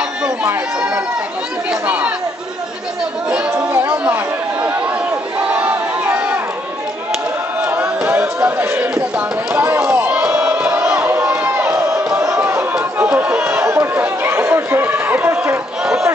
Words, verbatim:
不买，从那大概是干嘛？出来要买。刚才新的打没带哦。我不是，我不是，我不是，我不是，我不是。